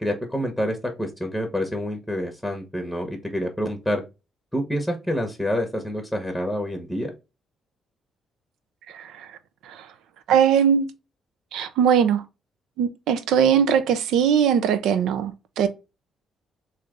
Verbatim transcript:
quería pe- comentar esta cuestión que me parece muy interesante, ¿no? Y te quería preguntar, ¿tú piensas que la ansiedad está siendo exagerada hoy en día? Em, bueno, estoy entre que sí y entre que no. Te